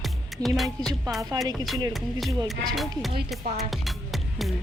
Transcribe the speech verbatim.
নিমাই কিছু পা ফা রেখেছিল, এরকম কিছু গল্প ছিল কি? ওই তো পা আছে। হুম।